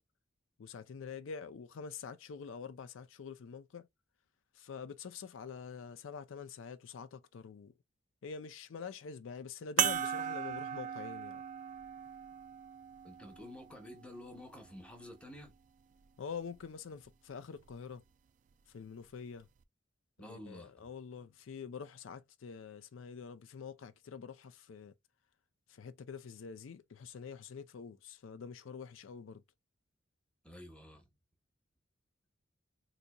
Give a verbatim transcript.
وساعتين راجع وخمس ساعات شغل او اربع ساعات شغل في الموقع. فبتصفصف على سبع تمن ساعات وساعات اكتر، وهي مش ملهاش حسبة يعني، بس نادرا بصراحة لما بروح موقعين يعني. انت بتقول موقع بعيد، ده اللي هو موقع في محافظة تانية؟ اه ممكن مثلا في, في اخر القاهرة، في المنوفية. لا اه والله. آه والله في بروح ساعات، آه، اسمها ايه دي يا ربي، في مواقع كتيرة بروحها في في حتة كده في الزقازيق، الحسينية، حسينية فاقوس، فده مشوار وحش قوي برضه. ايوه.